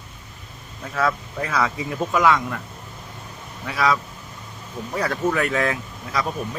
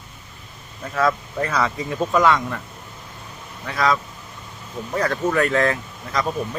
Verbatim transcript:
นะครับไปหากินกับพวกฝรั่งน่ะนะครับผมไม่อยากจะพูดอะไรแรงนะครับเพราะผม